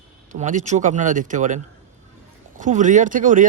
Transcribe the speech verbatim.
তো মাদির চোখ আপনারা দেখতে পারেন, খুব রেয়ার থেকেও রেয়ার